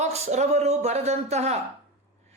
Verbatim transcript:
box ರವರು ಬರೆದಂತಹ